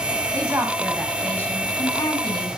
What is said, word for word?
They dropped their vexations and paused